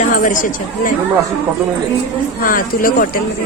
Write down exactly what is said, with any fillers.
दहा वर्षाच्या नाही हा तुला कॉटन मध्ये